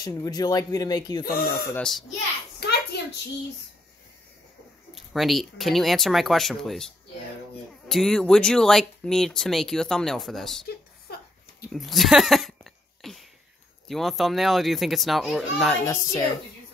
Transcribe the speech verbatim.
Would you like me to make you a thumbnail for this? Yes! Goddamn cheese! Randy, can you answer my question, please? Yeah. Do you, would you like me to make you a thumbnail for this? Get the fuck. Do you want a thumbnail, or do you think it's not, not necessary?